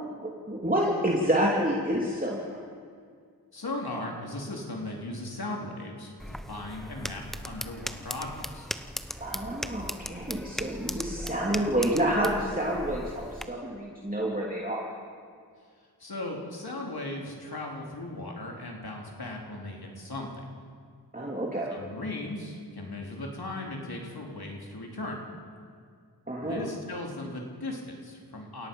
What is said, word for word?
What exactly is sonar? Sonar is a system that uses sound waves to find and map underwater objects. Oh, okay, so it uses sound waves. Now, how do sound waves help submarines know where they are? So, sound waves travel through water and bounce back when they hit something. Oh, okay. Submarines can measure the time it takes for waves to return. Uh-huh. This tells them the distance from objects.